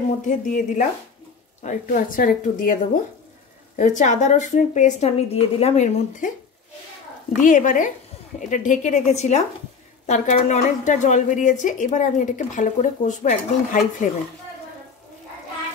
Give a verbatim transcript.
মধ্যে দিয়ে দিলাম আর একটু আচার একটু দিয়ে দেবো। হচ্ছে আদা রসুনের পেস্ট আমি দিয়ে দিলাম এর মধ্যে দিয়ে এবারে এটা ঢেকে রেখেছিলাম, তার কারণে অনেকটা জল বেরিয়েছে। এবারে আমি এটাকে ভালো করে কষবো একদম হাই ফ্লেমে।